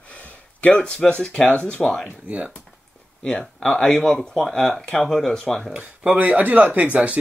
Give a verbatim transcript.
Goats versus cows and swine. Yeah. Yeah. Are, are you more of a uh, cow herd or a swine herd? Probably. I do like pigs, actually.